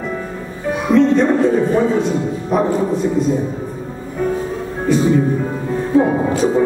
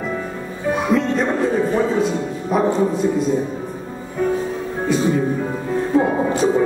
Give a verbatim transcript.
Me deu um telefone e falou assim, paga o que você quiser. Isso comigo. Bom, se eu